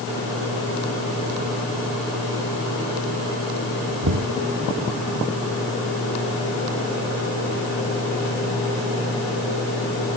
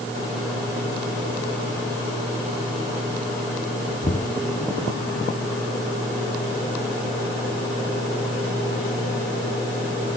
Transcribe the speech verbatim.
(no speech)